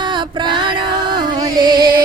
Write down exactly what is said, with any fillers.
પ્રાણ લે